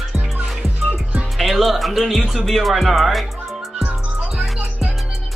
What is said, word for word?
Hey, look, I'm doing a YouTube video right now, alright?